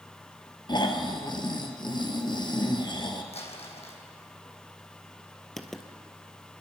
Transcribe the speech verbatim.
(no speech)